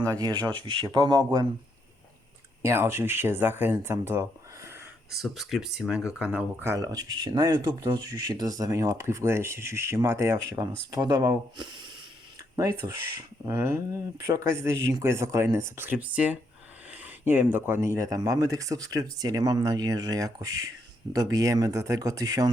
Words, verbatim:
Mam nadzieję, że oczywiście pomogłem. Ja oczywiście zachęcam do subskrypcji mojego kanału Kal. Oczywiście na YouTube, to oczywiście do zostawienia łapki w górę, jeśli oczywiście materiał się Wam spodobał. No i cóż, yy, przy okazji też dziękuję za kolejne subskrypcje. Nie wiem dokładnie ile tam mamy tych subskrypcji, ale mam nadzieję, że jakoś dobijemy do tego tysiąca.